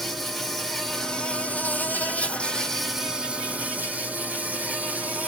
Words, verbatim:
(no speech)